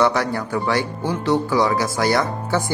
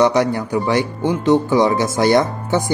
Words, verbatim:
Doakan yang terbaik untuk keluarga saya. Kasih